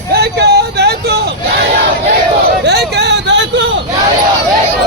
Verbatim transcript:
ಬೇಕೇ ಬೇಕು ಬೇಕೇ ಬೇಕು